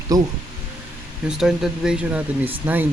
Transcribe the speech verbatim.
two. Yung standard ratio natin is nine.